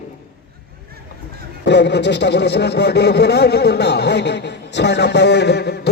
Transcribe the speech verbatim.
চেষ্টা করেছিলেন বলটি ওপেনার, কিন্তু না হয়নি। ছয় নম্বরের